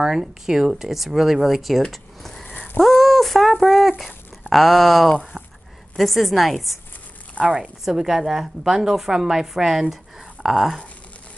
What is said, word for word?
darn cute. It's really, really cute. Ooh, fabric. Oh, this is nice. All right, so we got a bundle from my friend uh,